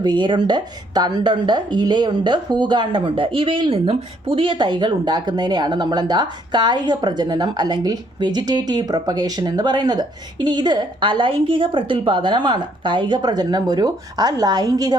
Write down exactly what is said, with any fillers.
വേരുണ്ട്, തണ്ടുണ്ട്, ഇലയുണ്ട്, ഭൂകാണ്ഡമുണ്ട്. ഇവയിൽ നിന്നും പുതിയ തൈകൾ ഉണ്ടാക്കുന്നതിനെയാണ് നമ്മളെന്താ കായിക പ്രജനനം അല്ലെങ്കിൽ വെജിറ്റേറ്റീവ് പ്രൊപ്പഗേഷൻ എന്ന് പറയുന്നത്. ഇനി ഇത് അലൈംഗിക പ്രത്യുൽപാദനമാണ്. കായിക പ്രജനനം ഒരു അലൈംഗിക